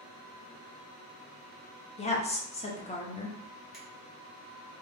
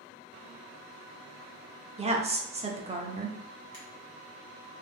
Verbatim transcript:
"Yes," said the gardener.